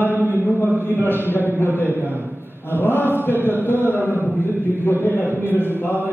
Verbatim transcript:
il număr libera și la biblioteca. Raftele de tără în biblioteca cu rezultate